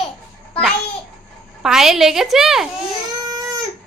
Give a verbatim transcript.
পায়ে লেগেছে?